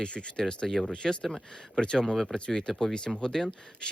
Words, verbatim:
тисячу чотириста євро чистими. При цьому ви працюєте по вісім годин.